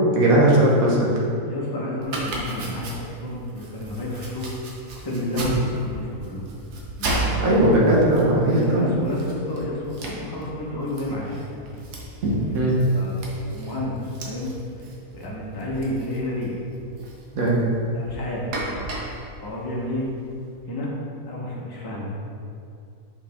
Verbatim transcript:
انت جدعان اشتغل في بس انت. يا اسطى عايز اقول لك انا شغل لما باجي الشغل اقسم بالله ايوه دكاتره لا مش عارف هو بيعمل ايه هنا، انا اصلا مش فاهم.